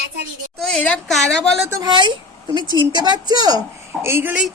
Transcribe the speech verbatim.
তো এরা কারা বলো তো ভাই, তুমি চিনতে পারছো? এইগুলোই